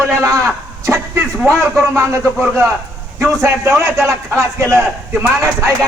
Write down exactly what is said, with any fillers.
छत्तीस वार करून मागायचं पोरग दिवसात डवळ्या त्याला खलास केलं ते मागास आहे का